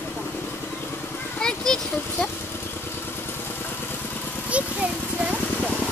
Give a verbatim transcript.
কি খেলছে? কি খেলছে?